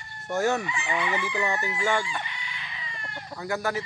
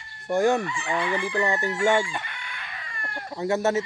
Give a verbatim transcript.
So yun, uh, hanggang dito lang ating vlog. Ang ganda nito.